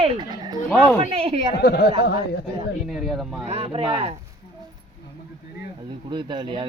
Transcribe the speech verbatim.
அது கொடுக்க தேவையா?